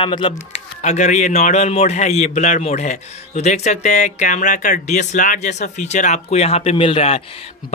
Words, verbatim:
मतलब अगर ये नॉर्मल मोड है, ये ब्लर मोड है, तो देख सकते हैं कैमरा का डी एस एल आर जैसा फीचर आपको यहाँ पे मिल रहा है।